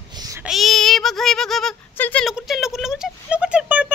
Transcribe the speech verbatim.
बघ हे बघ बघ चल चल लवकर चल लवकर लवकर चल लवकर चल पळ